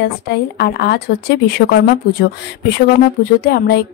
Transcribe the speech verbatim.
Hairstyle. আর আজ হচ্ছে বিশ্বকর্মা পুজো। বিশ্বকর্মা পুজোতে আমরা